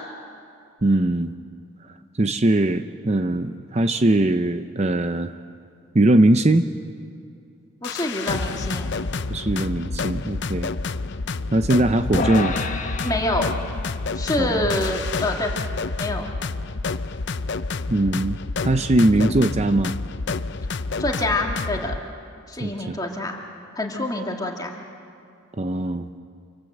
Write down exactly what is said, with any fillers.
嗯，就是嗯，他是呃娱乐明星，不是娱乐明星，不是娱乐明星，OK，他现在还活着吗？没有，是呃对，没有。嗯，他是一名作家吗？作家，对的，是一名作家，很出名的作家。哦，